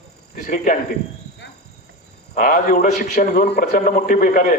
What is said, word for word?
तिसरी कॅन्टीन. आज एवढं शिक्षण घेऊन प्रचंड मोठी बेकारी आहे.